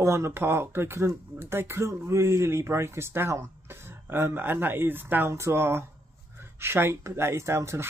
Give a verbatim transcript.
on the park, they couldn't they couldn't really break us down, um, and that is down to our shape, that is down to the